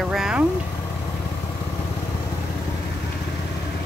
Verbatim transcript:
around.